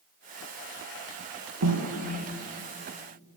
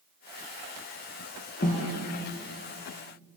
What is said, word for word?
(no speech)